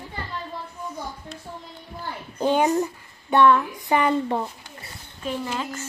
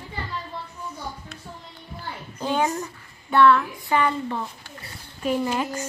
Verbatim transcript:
in the sandbox. Okay, next.